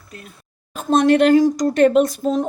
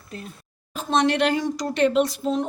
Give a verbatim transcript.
सकते हैं। रहीम to table spoon